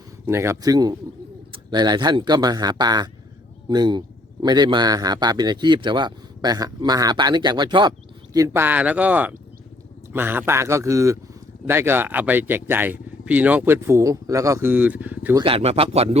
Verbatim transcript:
นะครับซึ่งหลายๆท่านก็มาหาปลาหนึ่งไม่ได้มาหาปลาเป็นอาชีพแต่ว่าไปหามาหาปลาเนื่องจากว่าชอบกินปลาแล้วก็มาหาปลาก็คือได้ก็เอาไปแจกจ่ายพี่น้องเพื่อนฝูงแล้วก็คือถือโอกาสมาพักผ่อนด้วย